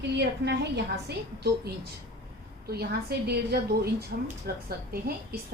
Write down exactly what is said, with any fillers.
के लिए रखना है यहाँ से दो इंच, तो यहाँ से डेढ़ या दो इंच हम रख सकते हैं इस